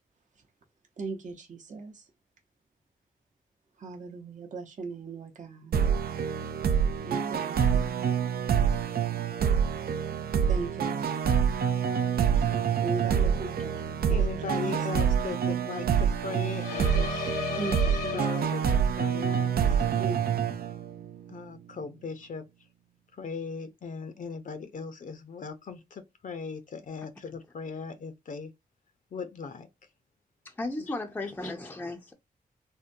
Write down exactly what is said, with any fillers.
Thank you, Jesus. Hallelujah. Bless your name, Lord God. Thank you. Anybody else that would like to pray? Uh, Co-Bishop prayed, and anybody else is welcome to pray, to add to the prayer if they would like. I just want to pray for her strength.